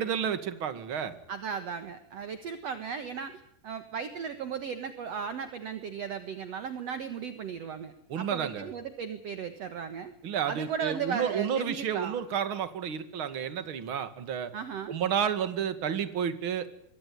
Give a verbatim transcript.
இதெல்ல வச்சிருப்பாங்கங்க. அதான் அதாங்க. அ வச்சிருப்பாங்க. ஏன்னா அ வயித்துல இருக்கும்போது என்ன கொ ஆணா, பெண்ணான்னு தெரியாது அப்படிங்கிறனால முன்னாடியே முடிவு பண்ணிருவாங்க. அப்ப உண்மதாங்க. வைக்கும்போது பெண் பேர் வச்சர்றாங்க. இல்ல அது கூட அதுக்கு வந்து வ இன்னொரு இன்னொரு விஷயம், தெரிஞ்சுக்கலாம். இன்னொரு காரணமா கூட இருக்கலாங்க. என்ன தெரியுமா? அந்த ஆஹா. ரொம்ப நாள் வந்து தள்ளி போயிட்டு